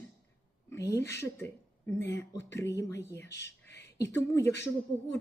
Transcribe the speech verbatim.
більше ти не отримаєш. І тому, якщо ви погоджуєтеся,